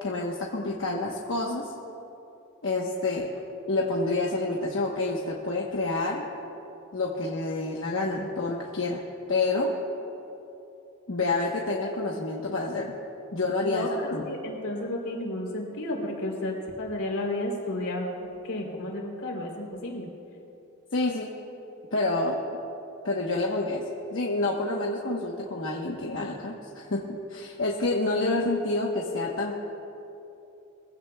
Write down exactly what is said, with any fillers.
que me gusta complicar las cosas, este, le pondría esa limitación. Ok, usted puede crear lo que le dé la gana, todo lo que quiera, pero ve a ver que tenga el conocimiento para hacerlo. Yo lo haría. No, sí, entonces no tiene ningún sentido, porque usted se pasaría la vida estudiando qué, cómo hacer un carro, es imposible. Sí, sí, pero, pero yo le pondría eso. Sí, no, por lo menos consulte con alguien que haga carros. Es que no le veo sentido que sea tan